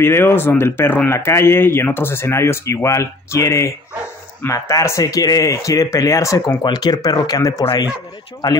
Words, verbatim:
videos donde el perro en la calle y en otros escenarios igual quiere matarse, quiere, quiere pelearse con cualquier perro que ande por ahí. Al